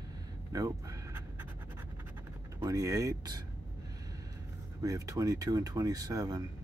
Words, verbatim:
Nope. twenty-eight. We have twenty-two and twenty-seven.